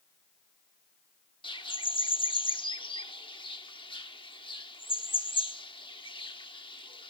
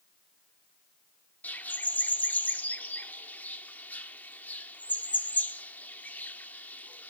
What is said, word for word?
(no speech)